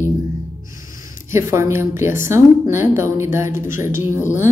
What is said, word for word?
reforma e ampliação, né, da unidade do Jardim Holanda.